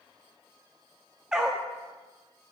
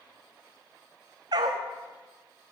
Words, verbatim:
(no speech)